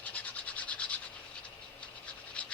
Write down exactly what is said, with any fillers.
(no speech)